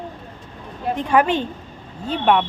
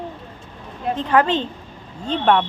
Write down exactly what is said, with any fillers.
তুই খাবি? ই বাবা